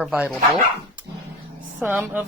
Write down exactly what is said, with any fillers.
available. Some of